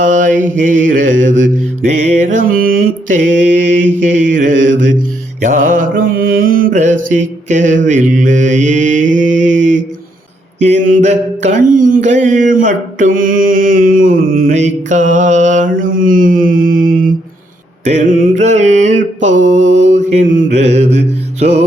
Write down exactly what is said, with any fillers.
ஆய்கிறது நேரம் தேய்கிறது யாரும் ரசிக்கவில்லையே இந்த கண்கள் மட்டும் உன்னை காணும் தென்றல் போகின்றது சோ